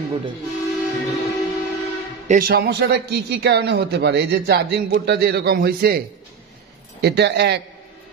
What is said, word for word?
বোর্ডের এই সমস্যাটা কি কি কারণে হতে পারে? এই যে চার্জিং পোর্টটা যে এরকম হয়েছে, এটা এক